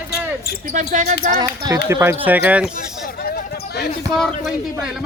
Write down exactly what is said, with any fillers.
fifty-five seconds, ha? fifty-five seconds. twenty-four twenty, pre.